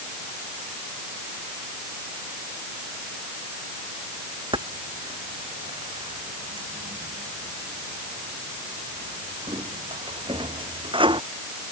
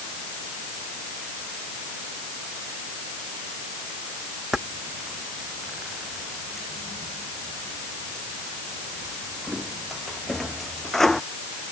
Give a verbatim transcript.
(no speech)